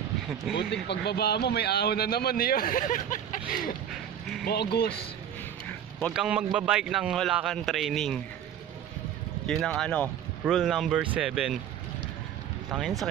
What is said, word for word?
Buting pagbaba mo, may ahon na naman niyo. Bogus. Huwag kang magbabike nang wala kang training. Yun ang ano, rule number seven. Tangin sa